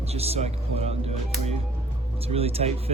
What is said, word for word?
just so I can pull it out and do it for you. It's a really tight fit.